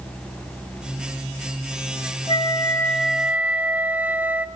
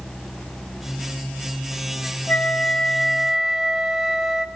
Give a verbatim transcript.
(no speech)